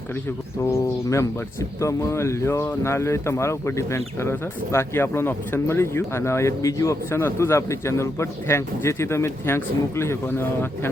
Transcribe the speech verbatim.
કરી શકો તો મેમ્બરશીપ તો અમે લ્યો ના લ્યો તમારા ઉપર ડિપેન્ડ કરે છે. બાકી આપણને ઓપ્શન મળી ગયું અને એક બીજું ઓપ્શન હતું જ આપણી ચેનલ ઉપર થેન્ક્સ, જેથી તમે થેન્ક્સ મોકલી શકો અને